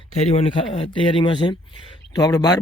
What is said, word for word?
તૈયારીઓની તૈયારીમાં છે. તો આપણે બાર